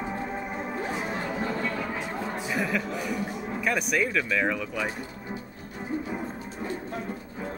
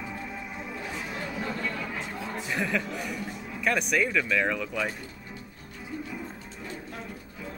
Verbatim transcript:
Kind of saved him there, it looked like.